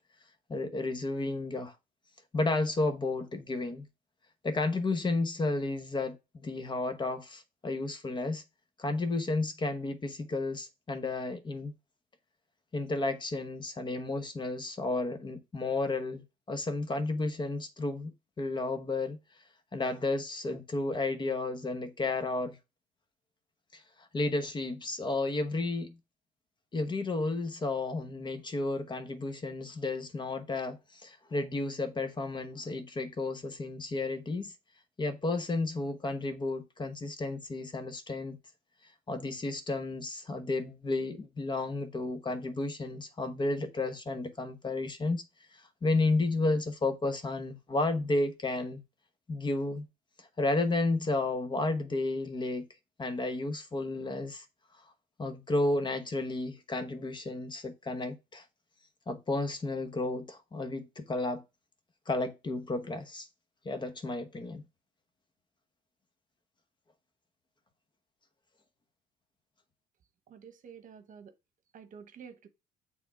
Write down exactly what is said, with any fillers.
re- receiving, uh, but also about giving. The contributions uh, is at the heart of uh, usefulness. Contributions can be physical and uh, in intellections and emotionals or n- moral, or some contributions through labor and others through ideas and care or leaderships. Or every every role's uh, mature contributions does not uh, reduce a performance. It requires a sincerities. A persons who contribute consistencies and strength or the systems uh, they be- belong to contributions or build trust and comparisons. When individuals focus on what they can give rather than uh, what they lack, and a usefulness uh, grow naturally. Contributions connect a personal growth uh, with collab- collective progress. Yeah, that's my opinion. What you said, uh, the, the- I totally agree,